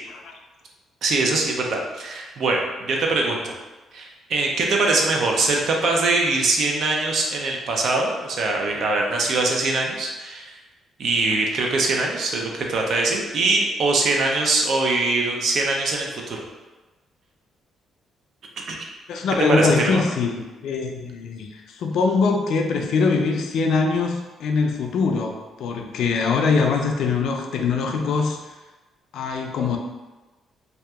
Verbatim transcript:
Sí, eso sí es verdad. Bueno, yo te pregunto, eh, ¿qué te parece mejor? ¿Ser capaz de vivir cien años en el pasado? O sea, haber haber nacido hace cien años y vivir creo que cien años, es lo que trata de decir. Y o cien años o vivir cien años en el futuro. Es ¿Qué una te pregunta parece mejor? difícil. Eh, supongo que prefiero vivir cien años en el futuro, porque ahora hay avances tecnolo- tecnológicos, hay como